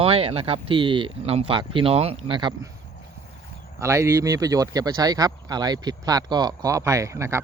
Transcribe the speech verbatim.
น้อยนะครับที่นำฝากพี่น้องนะครับอะไรดีมีประโยชน์เก็บไปใช้ครับอะไรผิดพลาดก็ขออภัยนะครับ